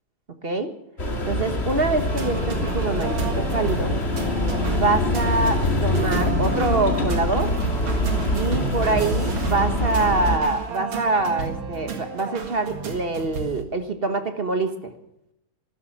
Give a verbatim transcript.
¿Ok? Entonces, una vez que ya está así como amarillito cálido, vas a tomar otro colador y por ahí vas a, vas a, este, vas a echar el, el jitomate que moliste.